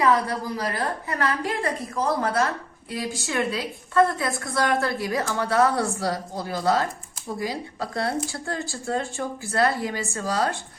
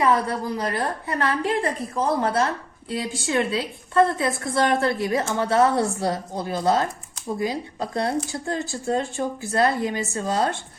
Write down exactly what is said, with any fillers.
Yağda bunları hemen bir dakika olmadan pişirdik. Patates kızartır gibi ama daha hızlı oluyorlar. Bugün bakın çıtır çıtır çok güzel yemesi var.